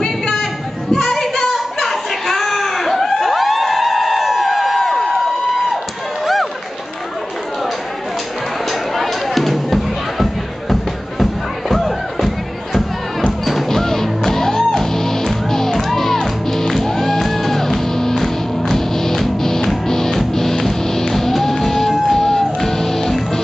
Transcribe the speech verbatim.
We've got Patty Melt Massacre!